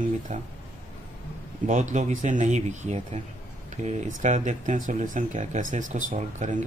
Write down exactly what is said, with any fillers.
भी था, बहुत लोग इसे नहीं भी किए थे। फिर इसका देखते हैं सॉल्यूशन क्या, कैसे इसको सॉल्व करेंगे।